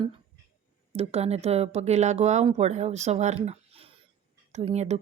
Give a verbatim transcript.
દુકાને તો પગે લાગવા આવવું પડે હવે સવારના, તો અહીંયા